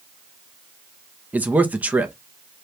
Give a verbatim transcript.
It's worth the trip.